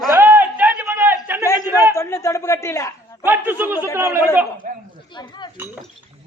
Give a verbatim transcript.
change பண்ணு சென்னை தடுப்பு கட்டில பட்டு சுகு சுத்தலாம்